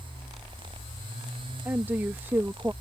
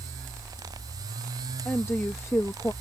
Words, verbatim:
And do you feel quite